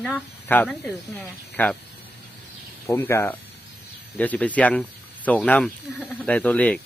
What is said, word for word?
เนาะครับมันถือไงครับผมก็เดี๋ยวสิไปเสี่ยงโศกน้ำได้ตัวเลข